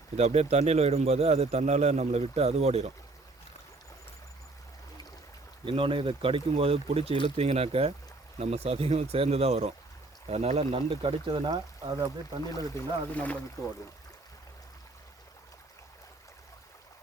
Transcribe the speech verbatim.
இது அப்படியே தண்ணியில் விடும்போது அது தன்னால் நம்மளை விட்டு அது ஓடிடும். இன்னொன்று இதை கடிக்கும்போது பிடிச்சி இழுத்திங்கனாக்க நம்ம சதையும் சேர்ந்து தான் வரும். அதனால் நண்டு கடித்ததுன்னா அதை அப்படியே தண்ணியில் விட்டிங்கன்னா அது நம்மளை விட்டு ஓடிடும்.